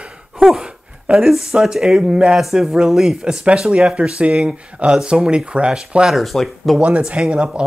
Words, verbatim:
Whew. That is such a massive relief, especially after seeing uh, so many crashed platters, like the one that's hanging up on